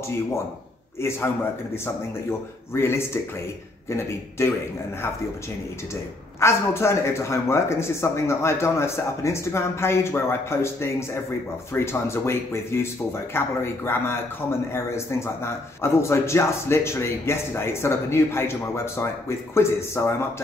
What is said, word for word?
do you want? Is homework going to be something that you're realistically going to be doing and have the opportunity to do? As an alternative to homework, and this is something that I've done, I've set up an Instagram page where I post things every, well, three times a week with useful vocabulary, grammar, common errors, things like that. I've also just literally yesterday set up a new page on my website with quizzes, so I'm updating